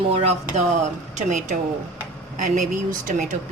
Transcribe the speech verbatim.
more of the tomato and maybe use tomato